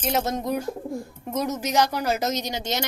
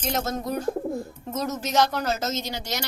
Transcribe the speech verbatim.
ಇಲ್ಲ ಬಂದು ಗೂಡು ಗೂಡು ಬೀಗ ಹಾಕೊಂಡು ಹೊರಟೋಗಿದ್ದೀನಿ. ಅದೇನ